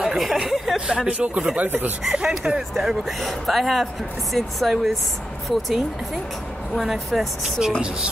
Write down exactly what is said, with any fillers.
It's awkward for both of us. I know, it's terrible. But I have since I was fourteen, I think, when I first saw... Jesus.